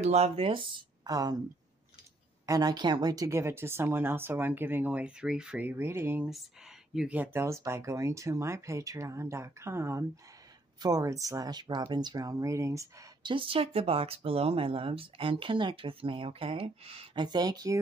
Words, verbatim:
Love this, um, and I can't wait to give it to someone else, so I'm giving away three free readings. You get those by going to my patreon dot com forward slash Robin's Realm Readings. Just check the box below, my loves, and connect with me, okay? I thank you.